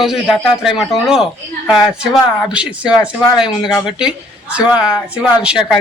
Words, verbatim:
రోజు దత్తాత్రేయ మఠంలో శివ అభిషే శివ శివాలయం ఉంది కాబట్టి శివ శివాభిషేకాలు